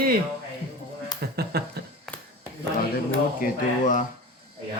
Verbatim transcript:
Kalau dulu gitu